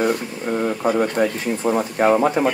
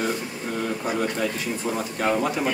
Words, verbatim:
karöltve egy kis informatikával, matematikával.